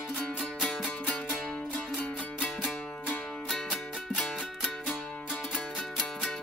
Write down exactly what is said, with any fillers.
(no speech)